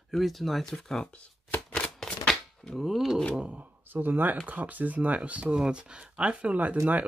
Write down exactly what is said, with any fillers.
Who is the Knight of Cups? Ooh. So the Knight of Cups is the Knight of Swords. I feel like the Knight